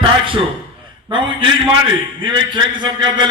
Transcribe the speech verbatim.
tax ನಾವು ಈಗ ಮಾಡಿ ನೀವೇ ಕೇಂದ್ರ ಸರ್ಕಾರದಲ್ಲಿ